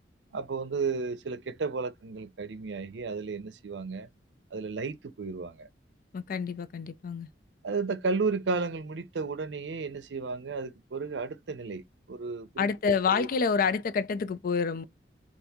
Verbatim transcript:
அப்போ வந்து சில கெட்ட பழக்கங்களுக்கு அடிமையாகி, அதில என்ன செய்வாங்க, அதில லயித்து போயிருவாங்க. அ கண்டிப்பா, கண்டிப்பாங்க. அது இந்த கல்லூரி காலங்கள் முடித்த உடனேயே என்ன செய்வாங்க, அதுக்கு பிறகு அடுத்த நிலை, ஒரு அடுத்த குறிப்பிட்ட வாழ்க்கையில ஒரு அடுத்த கட்டத்துக்கு போயிரும்.